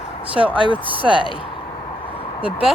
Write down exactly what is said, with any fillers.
So I would say the best